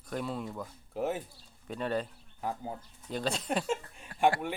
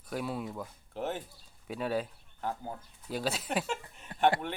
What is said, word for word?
เคยมุ่งอยู่บ่เคยเป็นอะไรหักหมดยังก็หักหมดเลย